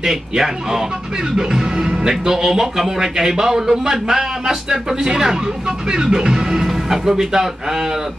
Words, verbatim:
Tik, yan, oh. Nagtuo mo, kamuray kahibaw, lumad, ma master po ni sila. Ako bitaw, uh,